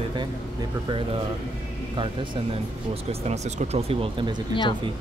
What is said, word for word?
They prepare the carcass and then वो उसको इस तरह से इसको trophy बोलते हैं, basically yeah. trophy